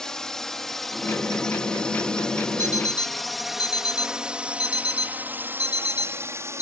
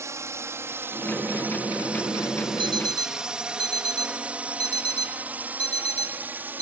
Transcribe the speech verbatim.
(no speech)